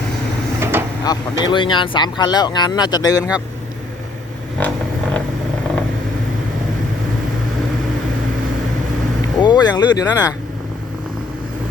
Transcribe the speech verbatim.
เอาวันนี้ลุยงานสามคันแล้วงานน่าจะเดินครับโอ้ยังลื่นอยู่นั่นน่ะ